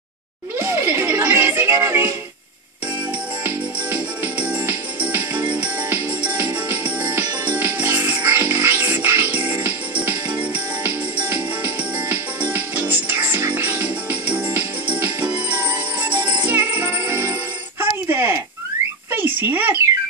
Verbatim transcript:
Amazing Italy. Hi there, Face here.